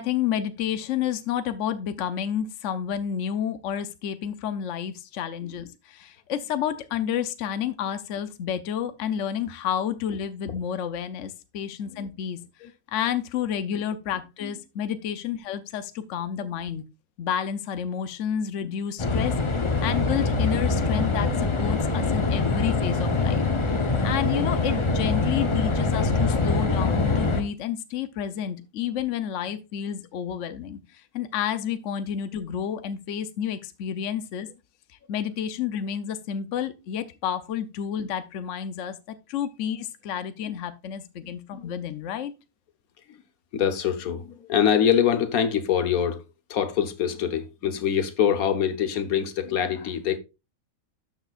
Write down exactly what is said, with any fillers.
I think meditation is not about becoming someone new or escaping from life's challenges. It's about understanding ourselves better and learning how to live with more awareness, patience, and peace. And through regular practice, meditation helps us to calm the mind, balance our emotions, reduce stress, and build inner strength that supports us in every phase of life. And you know, it gently teaches us to slow down, to breathe, and stay present even when life feels overwhelming. And as we continue to grow and face new experiences, meditation remains a simple yet powerful tool that reminds us that true peace, clarity, and happiness begin from within, right? That's so true. And I really want to thank you for your thoughtful space today. Means we explore how meditation brings the clarity, the